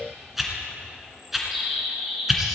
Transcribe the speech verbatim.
(no speech)